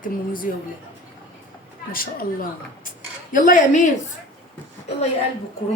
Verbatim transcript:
موزي ما شاء الله. يلا يا ميز، يلا يا قلب الكرنب.